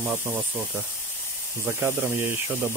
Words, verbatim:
томатного сока. За кадром я еще добавил